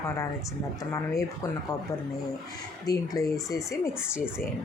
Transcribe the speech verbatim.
రానిచ్చిన తర్వాత మనం వేపుకున్న కొబ్బరిని దీంట్లో వేసేసి మిక్స్ చేసేయండి.